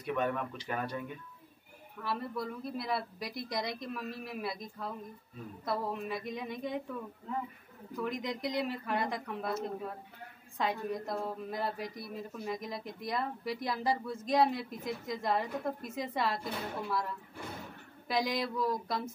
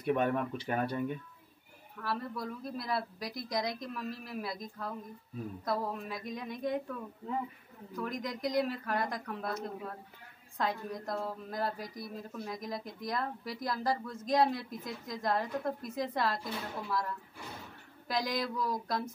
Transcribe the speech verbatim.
इसके बारे में आप कुछ कहना चाहेंगे? हाँ, मैं बोलूँगी, मेरा बेटी कह रहा है कि मम्मी मैं मैगी खाऊंगी, तो वो मैगी लेने गए तो थोड़ी देर के लिए मैं खड़ा था खंबा के ऊपर साइड में, तो मेरा बेटी मेरे को मैगी ला के दिया। बेटी अंदर घुस गया, मैं पीछे पीछे जा रहे थे तो पीछे से आके मेरे को मारा। पहले वो गम